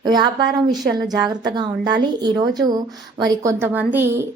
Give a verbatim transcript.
వ్యాపారం విషయంలో జాగ్రత్తగా ఉండాలి. ఈరోజు మరి కొంతమంది